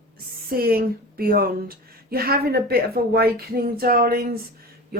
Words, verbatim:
seeing beyond. You're having a bit of awakening, darlings.